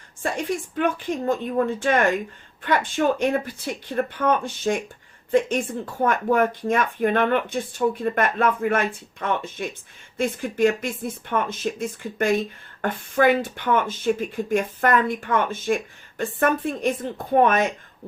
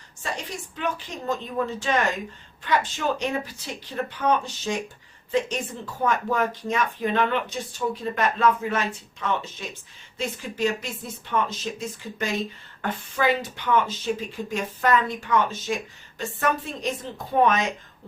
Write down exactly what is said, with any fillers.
So if it's blocking what you want to do, perhaps you're in a particular partnership that isn't quite working out for you. And I'm not just talking about love-related partnerships. This could be a business partnership. This could be a friend partnership. It could be a family partnership. But something isn't quite